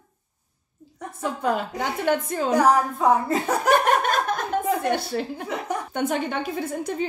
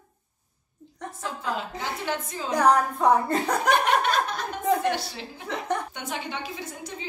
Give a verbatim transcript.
Super, Gratulation. Der Anfang. Sehr schön. Dann sage ich danke für das Interview.